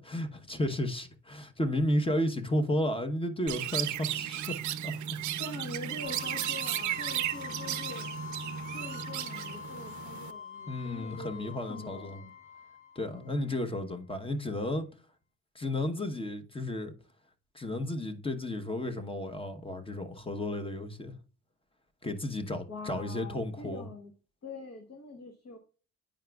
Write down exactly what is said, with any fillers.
确实是，这明明是要一起冲锋了，你的队友突然消失了。对啊，我队友消失了，这这这这这一波蛮迷惑的操作。嗯，很迷幻的操作。对啊，那你这个时候怎么办？你只能只能自己就是只能自己对自己说，为什么我要玩这种合作类的游戏？给自己找找一些哇，痛苦。这种对，真的就是